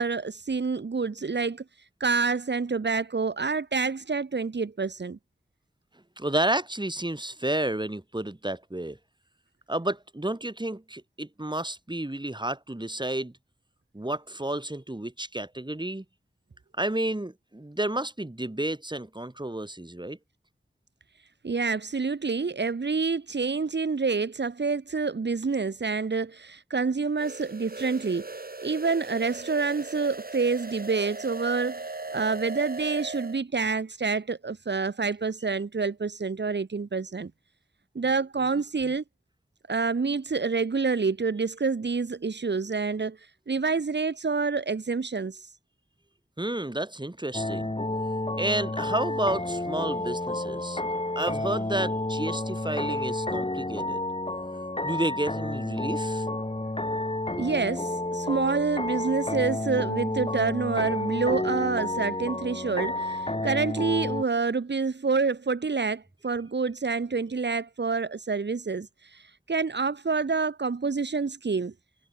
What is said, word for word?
seen goods like cars and tobacco are taxed at twenty-eight percent. Well, that actually seems fair when you put it that way. Uh, but don't you think it must be really hard to decide what falls into which category? I mean, there must be debates and controversies, right? Yeah, absolutely. Every change in rates affects uh, business and uh, consumers differently. Even restaurants uh, face debates over uh, whether they should be taxed at uh, f- five percent, twelve percent, or eighteen percent. The council uh, meets regularly to discuss these issues and uh, revise rates or exemptions. Hmm, that's interesting. And how about small businesses? I've heard that G S T filing is complicated. Do they get any relief? Yes, small businesses uh, with a turnover below a certain threshold, currently uh, rupees four forty lakh for goods and twenty lakh for services, can opt for the composition scheme.